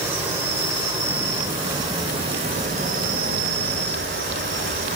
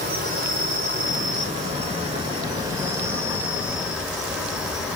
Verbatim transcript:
(no speech)